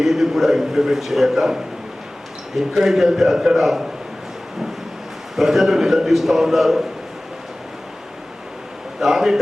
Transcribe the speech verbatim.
ఏది కూడా ఇంప్లిమెంట్ చేయక ఎక్కడికి వెళ్తే అక్కడ ప్రజలు నిలదీస్తూ ఉన్నారు. దాని